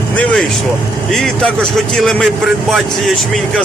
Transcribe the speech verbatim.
не вийшло. І також хотіли ми придбати ячмінь